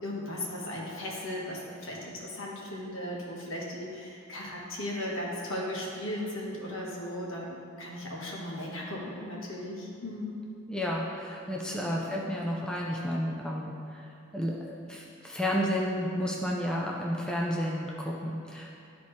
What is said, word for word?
Irgendwas, was einen fesselt, was man vielleicht interessant findet, wo vielleicht die Charaktere ganz toll gespielt sind oder so, dann kann ich auch schon mal länger gucken, natürlich. Mhm. Ja, jetzt, äh, fällt mir ja noch ein, ich meine, ähm, l F Fernsehen muss man ja im Fernsehen gucken.